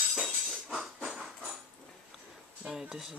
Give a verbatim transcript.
Nee, dit is